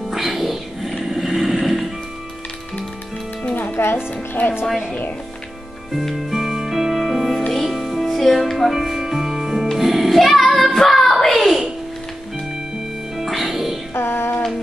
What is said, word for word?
I'm gonna grab some carrots over here. Three, two, four. Calipari! Um.